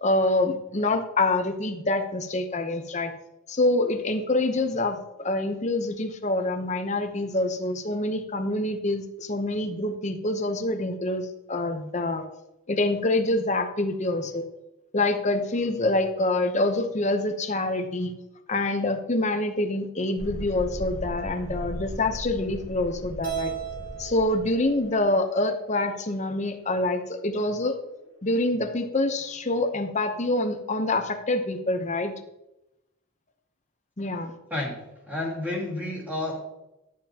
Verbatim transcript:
uh, not uh, repeat that mistake against, right? So it encourages of uh, inclusivity for uh, minorities also. So many communities, so many group peoples also it encourages uh, the it encourages the activity also. Like it feels like uh, it also fuels a charity and uh, humanitarian aid will be also there and uh, disaster relief will also there, right? So during the earthquake, tsunami, uh, like so it also during the people show empathy on on the affected people, right? Yeah. Fine. And when we are